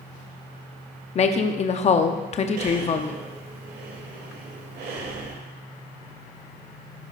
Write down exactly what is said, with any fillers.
making in the whole twenty-two volumes.